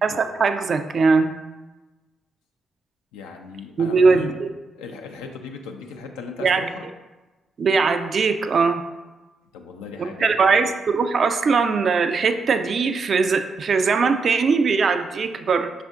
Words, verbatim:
حسب حجزك يعني. يعني أنا بيودي الح الحتّة دي بتودّيك الحتّة اللي أنت عايز يعني تروحها؟ بيعدّيك آه. طب والله دي حاجة وأنت لو جميلة. عايز تروح أصلًا الحتّة دي في ز في زمن تاني بيعدّيك برضه.